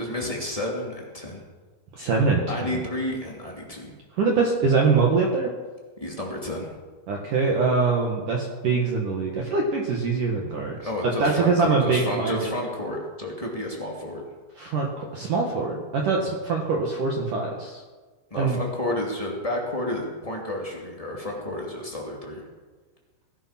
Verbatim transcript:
Was missing seven and ten. Seven and ten. ninety-three and ninety-two. Who are the best? Is Evan Mobley up there? He's number ten. Okay, um, best bigs in the league. I feel like bigs is easier than guards. Oh, but that's because I'm a big. Front, just front court, so it could be a small forward. Front small forward. I thought front court was fours and fives. No, and front court is just back court is point guard, shooting guard. Front court is just other three.